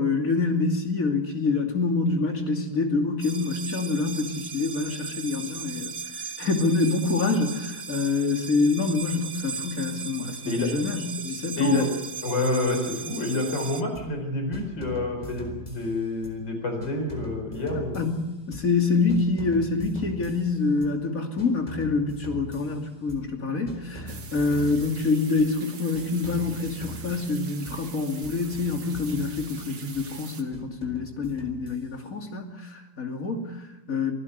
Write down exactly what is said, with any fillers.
Lionel Messi euh, qui à tout moment du match décidait de ok moi je tire de là petit filet, va chercher le gardien et, et bon, bon courage. Euh, c'est... Non mais moi je trouve ça fou qu'à son, à son jeune âge, dix-sept ans. A... Ouais ouais ouais c'est fou. Et il a fait un bon match, il a mis des buts, il a fait des, des, des passes D euh, hier. Ah, c'est, c'est, lui qui, c'est lui qui égalise euh, à deux partout après le but sur corner du coup dont je te parlais. Euh, donc euh, il, il se retrouve avec une balle entrée de surface, une frappe enroulée, tu sais, un peu comme il a fait contre l'équipe de France euh, quand euh, l'Espagne a éliminé la France là, à l'Euro. Euh,